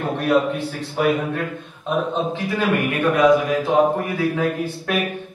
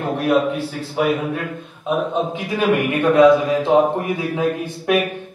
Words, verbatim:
हो गई आपकी सिक्स बाई हंड्रेड। और अब कितने महीने का ब्याज लगाए, तो आपको ये देखना है कि इस पे